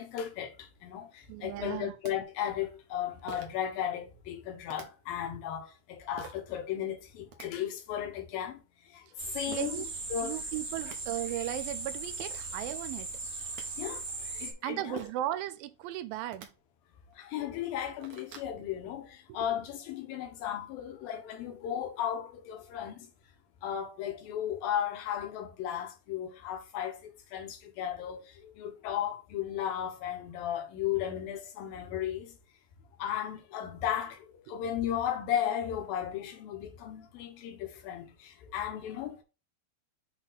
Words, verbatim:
clinical pet, you know, like when Yeah. the drug addict, um, uh, drug addict take a drug, and uh, like after thirty minutes he craves for it again. Same. Very The few people uh, realize it, but we get high on it. Yeah, it, And it the does. withdrawal is equally bad. I agree. I completely agree. You know, uh, just to give you an example, like when you go out with your friends, uh, like you are having a blast. You have five, six friends together. You talk, you laugh, and uh, you reminisce some memories. And uh, that when you're there, your vibration will be completely different. And you know,